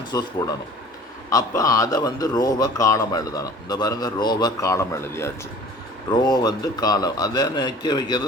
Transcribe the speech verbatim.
Source போடணும். அப்போ அதை வந்து ரோவை காலம் எழுதணும். இந்த பாருங்கள், ரோவை காலம் எழுதியாச்சு. ரோ வந்து காலம், அதை நிற்க வைக்கிறது